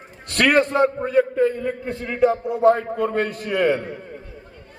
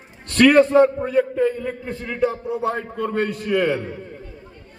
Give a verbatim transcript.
CSR প্রজেক্টে ইলেকট্রিসিটিটা provide করবে ECL.